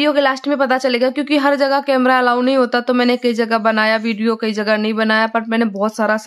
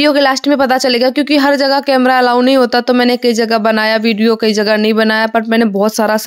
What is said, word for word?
video के last में पता चलेगा, क्योंकि हर जगह कैमरा अलाउ नहीं होता, तो मैंने कई जगह बनाया वीडियो, कई जगह नहीं बनाया, बट मैंने बहुत सारा